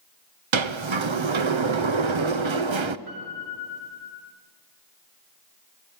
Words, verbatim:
(no speech)